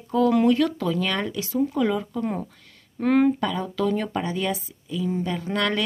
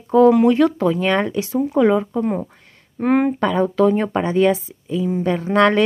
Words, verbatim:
muy otoñal, es un color como mmm, para otoño, para días invernales.